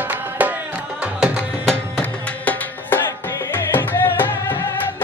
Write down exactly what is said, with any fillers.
(no speech)